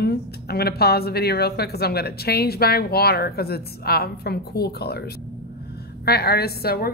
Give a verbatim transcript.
I'm gonna pause the video real quick because I'm gonna change my water because it's um, from Cool Colors. All right, artists, so we're